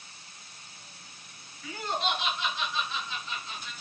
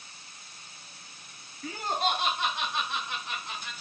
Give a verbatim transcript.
(no speech)